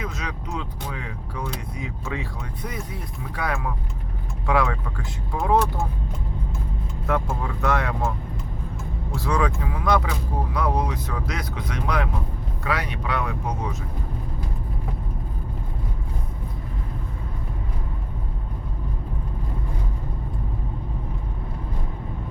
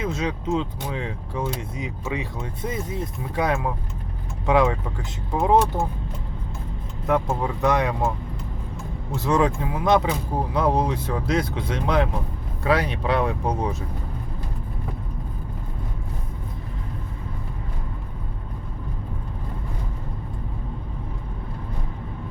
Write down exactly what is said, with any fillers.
І вже тут ми, коли приїхали цей з'їзд, вмикаємо правий показчик повороту та повертаємо у зворотньому напрямку на вулицю Одеську, займаємо крайнє праве положення.